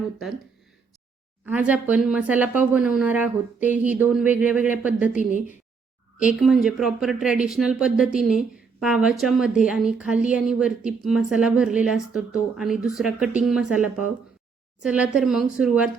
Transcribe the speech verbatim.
होतात. आज आपण मसाला पाव बनवणार आहोत, तेही दोन वेगळ्या वेगळ्या पद्धतीने. एक म्हणजे प्रॉपर ट्रॅडिशनल पद्धतीने पावाच्या मध्ये आणि खाली आणि वरती मसाला भरलेला असतो तो, आणि दुसरा कटिंग मसाला पाव. चला तर मग सुरुवात